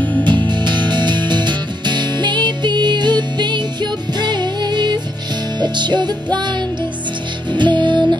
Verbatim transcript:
Maybe you think you're brave, but you're the blindest man